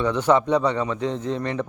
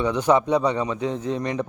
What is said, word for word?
बघा जसं आपल्या भागामध्ये जे मेंढ